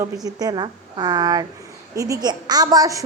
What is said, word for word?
অভিজিৎ না। আর এদিকে আবার